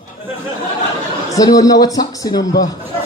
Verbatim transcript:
Has anyone know a taxi number?